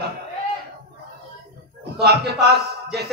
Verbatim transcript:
तो आपके पास जैसे